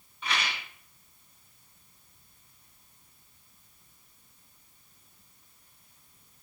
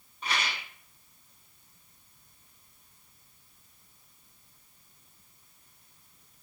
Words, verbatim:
(no speech)